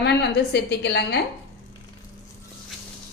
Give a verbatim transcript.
Lemon வந்து சேர்த்திக்கலாங்க.